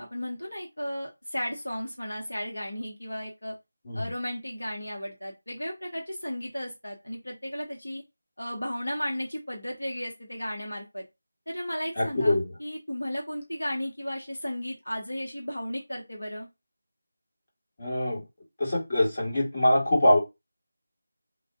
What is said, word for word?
आपण म्हणतो ना एक अ, सॅड सॉन्ग्स म्हणा, सॅड गाणी किंवा एक अ, हं. रोमॅन्टिक गाणी आवडतात. वेगवेगळ्या प्रकारची संगीतं असतात आणि प्रत्येकाला त्याची अ, भावना मांडण्याची पद्धत वेगळी असते त्या गाण्यामार्फत. तर मला एक अगदी सांगा, बरोबर. की तुम्हाला कोणती गाणी किंवा असे संगीत आजही अशी भावनिक करते बरं? अ, तसं क संगीत मला खूप आवडतं.